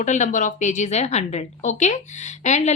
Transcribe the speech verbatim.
total number of pages है hundred. Okay, and